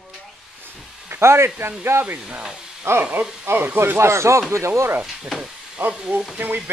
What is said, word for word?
Cut it and garbage now. Oh, okay. Oh, because so it was soaked with the water. Oh, well, can we